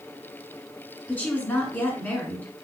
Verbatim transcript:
But she was not yet married.